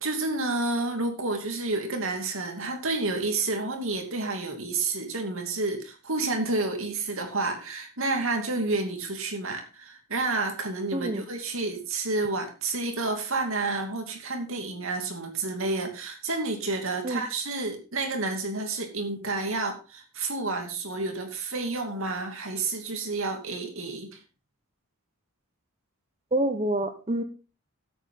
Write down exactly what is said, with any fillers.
就是呢，如果就是有一个男生他对你有意思，然后你也对他有意思，就你们是互相都有意思的话，那他就约你出去嘛。那可能你们就嗯会去吃晚吃一个饭啊，然后去看电影啊什么之类的。像你觉得他嗯。是那个男生，他是应该要付完所有的费用吗？还是就是要 A A？哦，我嗯。